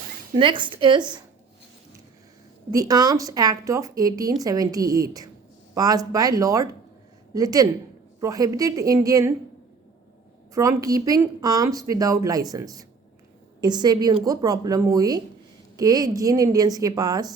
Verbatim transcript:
Next is the Arms Act of eighteen seventy-eight, passed by Lord Lytton, prohibited Indian from keeping arms without license. इससे भी उनको problem हुई कि जिन Indians के पास